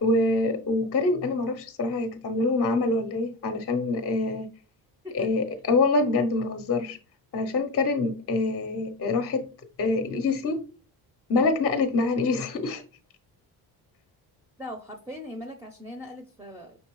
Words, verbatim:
و وكانت أنا ما أعرفش الصراحة هي كانت عاملة لهم عمل والّا إيه، علشان آآ آآ آه والله بجد ما باهزرش، علشان كارين آآ راحت آآ الEGC ملك نقلت معاها الEGC. لأ، وحرفيًا هي مَلَك عشان هي نقلت ف